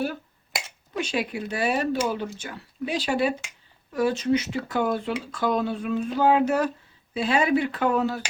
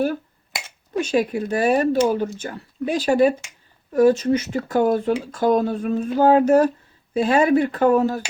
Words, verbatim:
bu şekilde dolduracağım. beş adet ölçmüştük kavanozumuz vardı ve her bir kavanoza